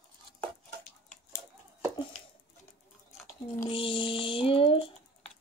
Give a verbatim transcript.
Bir